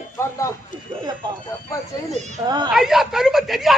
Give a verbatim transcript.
ஐயா பெருமை தெரியாது.